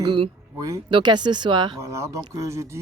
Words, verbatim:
goût. Oui. Donc à ce soir. Voilà, donc euh, je dis